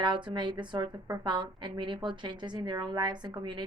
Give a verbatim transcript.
out to make the sorts of profound and meaningful changes in their own lives and communities